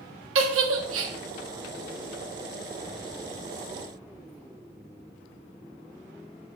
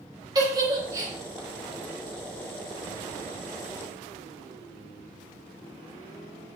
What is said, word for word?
(no speech)